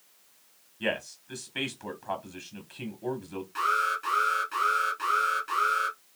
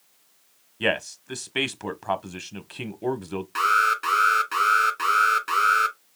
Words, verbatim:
Yes, this spaceport proposition of King Orgzild